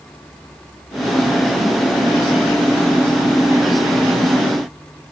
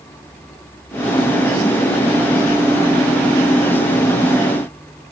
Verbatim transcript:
(no speech)